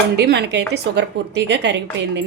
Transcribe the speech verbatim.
ఉండి మనకైతే షుగర్ పూర్తిగా కరిగిపోయింది.